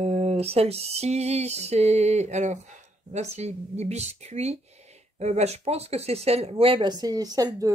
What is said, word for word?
Euh, Celle-ci, c'est... Alors, là, c'est les biscuits. Euh, bah, je pense que c'est celle... Ouais, bah, c'est celle de...